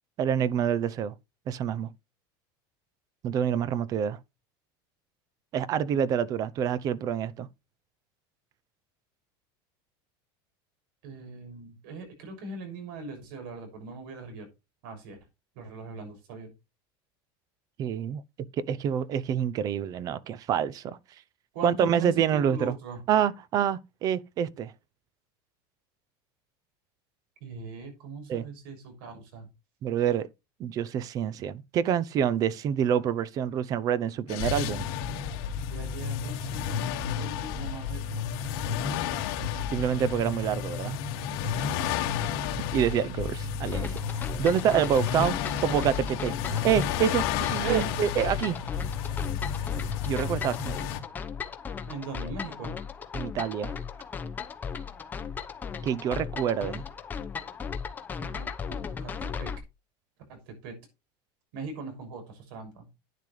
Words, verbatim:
El enigma del deseo, ese mismo. No tengo ni la más remota idea. Es arte y literatura. Tú eres aquí el pro en esto. Eh, eh, creo que es el enigma del deseo, la verdad, pero no me voy a dejar guiar. Ah, sí es. Los relojes blancos, sabía. Sí, es que, es que, es que es increíble, no, qué falso. ¿Cuántos ¿Cuántos meses meses tiene un tiene un lustro? lustro? Ah, ah, eh, este. ¿Qué? ¿Cómo Sí, sabes eso, causa? brother, yo sé ciencia. ¿Qué canción de Cyndi Lauper versión Russian Red en su primer álbum? De ayer Rusia, Rusia, vamos a ver. Simplemente porque era muy largo, ¿verdad? Y decía covers al límite. ¿Dónde está el Volcán Popocatépetl? Eh, ese, eh, eh, eh, aquí. Yo recuerdo estar ¿En dónde? ¿En México? en Italia. Que yo recuerde. Catepec. Catepec. México no es con J, eso es trampa.